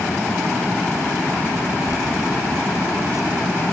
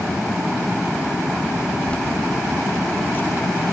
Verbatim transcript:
(no speech)